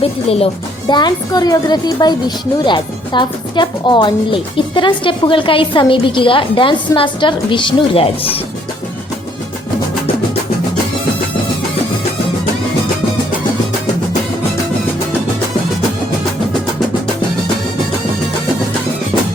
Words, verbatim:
പറ്റില്ലല്ലോ. Dance choreography by Vishnu Raj. Tough step only. ഇത്തരം സ്റ്റെപ്പുകൾക്കായി സമീപിക്കുക ഡാൻസ് മാസ്റ്റർ വിഷ്ണു രാജ്.